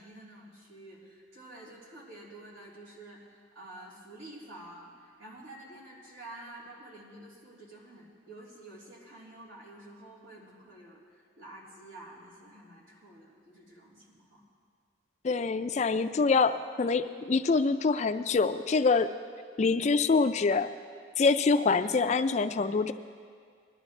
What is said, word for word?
的那种区域，周围就特别多的就是呃福利房，然后它那边的治安啊，包括邻居的素质就很有有些堪忧吧，有时候会门口有垃圾啊那些还蛮臭的，就是这种情况。对，你想一住要可能一住就住很久，这个邻居素质、街区环境安全程度，这